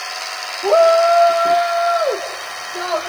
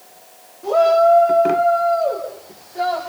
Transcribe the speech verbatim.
Woo! Go.